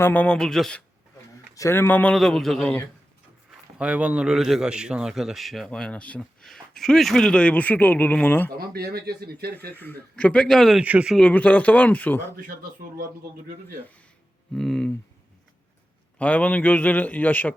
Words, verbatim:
Mama bulacağız. Senin mamanı da bulacağız oğlum. Hayvanlar ölecek açlıktan arkadaş ya. Vay anasını. Su içmedi dayı, bu su doldurdum ona. Tamam, bir yemek yesin, içer içer şimdi. Köpek nereden içiyor su? Öbür tarafta var mı su? Var, dışarıda sularını dolduruyoruz ya. Hmm. Hayvanın gözleri yaşak.